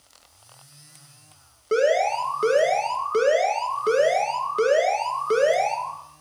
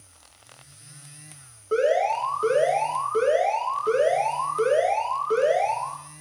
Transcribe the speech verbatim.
(no speech)